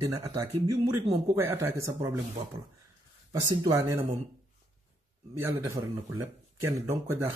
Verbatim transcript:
dina attaqué bi murit moom ku koy attaqué sa problème bopp la parce que Sëñ Tuubaa nee na moom yàlla defaral na ko lépp kenn donc ko jaax